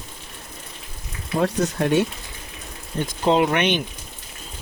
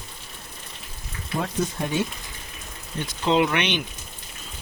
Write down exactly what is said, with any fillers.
What's this, Heidi? It's called rain.